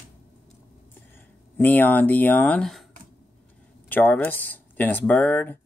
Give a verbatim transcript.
Neon Dion, Jarvis, Dennis Bird,